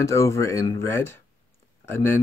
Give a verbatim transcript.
over in red, and then